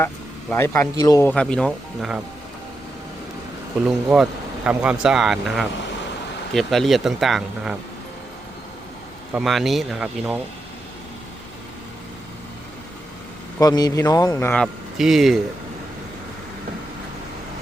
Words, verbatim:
หลายพันกิโลครับพี่น้องนะครับคุณลุงก็ทำความสะอาดนะครับเก็บรายละเอียดต่างๆนะครับประมาณนี้นะครับพี่น้องก็มีพี่น้องนะครับที่